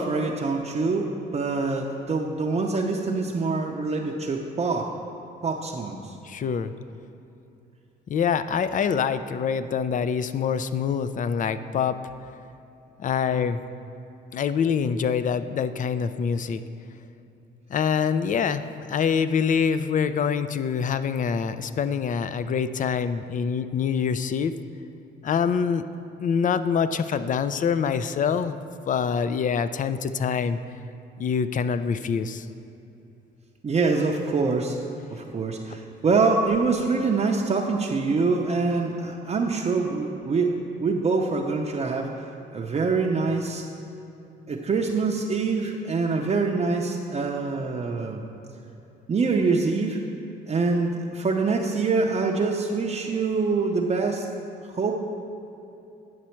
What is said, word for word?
reggaeton too, but the, the ones I listed is more related to pop, pop songs. Sure. Yeah, I, I like reggaeton that is more smooth and like pop. I I really enjoy that, that kind of music. And yeah, I believe we're going to having a spending a, a great time in New Year's Eve. I'm not much of a dancer myself, but yeah, time to time you cannot refuse. Yes, of course, of course. Well, it was really nice talking to you, and I'm sure we we both are going to have a very nice uh, Christmas Eve and a very nice uh, New Year's Eve. And for the next year, I just wish you the best. Hope